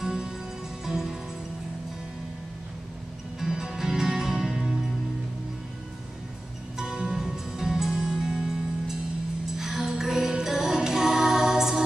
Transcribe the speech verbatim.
(no speech)